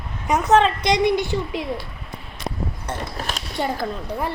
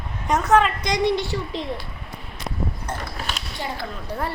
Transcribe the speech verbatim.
ഞാൻ കറക്റ്റായി നിന്റെ ഷൂട്ട് ചെയ്ത് കിടക്കുന്നുണ്ട്.